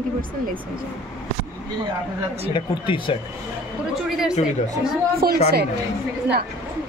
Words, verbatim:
Twenty percent less হয়ে যায়। এটা কুর্তি সেট, পুরো চুড়িদার সেট, ফুল সেট না